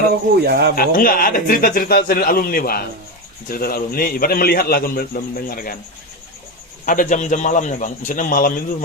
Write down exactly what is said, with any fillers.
Kalau kuya, bohong. Enggak, ada cerita-cerita dari alumni, Bang. Cerita alumni, ibaratnya melihat lah dan mendengarkan. Ada jam-jam malamnya, Bang. Misalnya malam itu